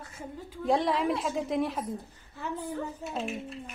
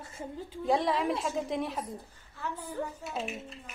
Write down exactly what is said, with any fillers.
يلا اعمل حاجه تانية يا حبيبي. هعمل مثلا